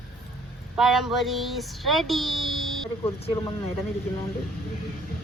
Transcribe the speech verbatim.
പഴംപൊരി ready. ഒരു കുറിച്ചുകളും ഒന്ന് നിരന്നിരിക്കുന്നുണ്ട്.